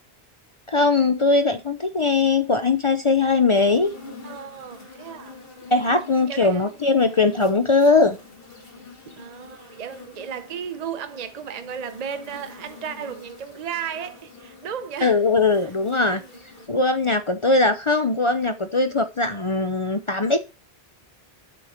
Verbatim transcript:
Không, tôi lại không thích nghe của anh trai Say Hi mấy. Ờ, thế à? Bài hát Dạo kiểu này nó thiên về truyền thống cơ. ờ, dạ, vậy là cái gu âm nhạc của bạn, gọi là, bên, ơ, anh trai vượt ngàn chông gai ấy, đúng hông nhỉ? Ừ, ừ, đúng rồi. Gu âm nhạc của tôi là không, gu âm nhạc của tôi thuộc dạng tám x.